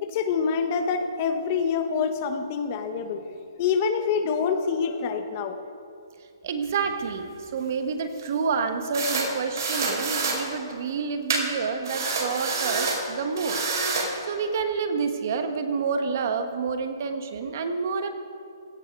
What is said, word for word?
It's a reminder that every year holds something valuable, even if we don't see it right now. Exactly. So maybe the true answer to the question is we would relive the year that taught us the most. So we can live this year with more love, more intention, and more